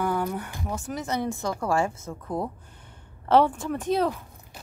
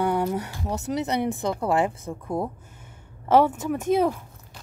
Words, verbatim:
Um, well, some of these onions still look alive, so cool. Oh, the tomatillo.